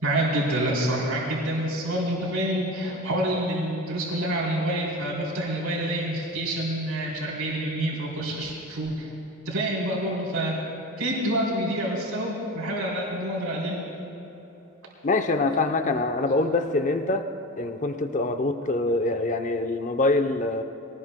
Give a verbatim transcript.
معاك جدًا، لأ الصراحة معاك جدًا، بس برضه أنت فاهم حوار إن الدروس كلّها على الموبايل، فبافتح الموبايل ألاقي notification مش عارف جاي لي من مين، فباخش أشوفه، أنت فاهم بقى برضه، فأكيد وقت بيضيع، بس أهو باحاول على قد ما أقدر أقلله. ماشي انا فاهمك. انا انا بقول بس ان انت ان كنت بتبقى مضغوط، آه، يعني الموبايل